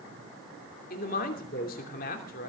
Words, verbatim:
In the minds of those who come after